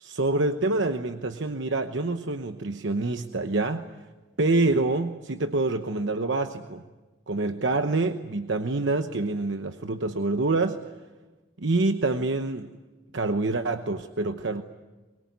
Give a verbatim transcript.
Sobre el tema de alimentación, mira, yo no soy nutricionista, ¿ya? Pero sí te puedo recomendar lo básico. Comer carne, vitaminas que vienen en las frutas o verduras y también carbohidratos, pero carbohidratos